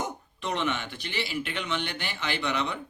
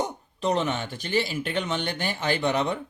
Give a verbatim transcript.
तोड़ना है। तो चलिए इंटीग्रल मान लेते हैं आई बराबर